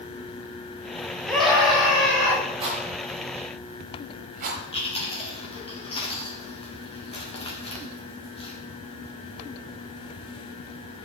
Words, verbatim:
(no speech)